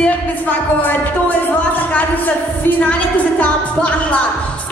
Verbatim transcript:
Gospa Kovač, to je zlata kartica, finale, to se ta bakla.